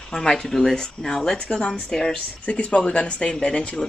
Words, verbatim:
on my to-do list. Now let's go downstairs. Suki's probably gonna stay in bed and chill